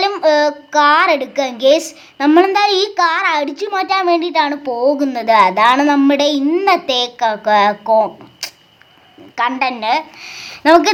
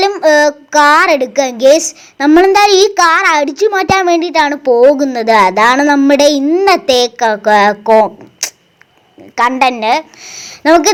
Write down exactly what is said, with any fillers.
Car എടുക്കാം guys. നമ്മളെന്തായാലും ഈ കാർ അടിച്ചു മാറ്റാൻ വേണ്ടിയിട്ടാണ് പോകുന്നത്. അതാണ് നമ്മുടെ ഇന്നത്തെ കണ്ടന്റ്. നമുക്ക്